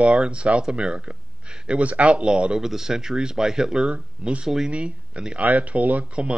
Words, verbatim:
far in South America. It was outlawed over the centuries by Hitler, Mussolini, and the Ayatollah Khomeini.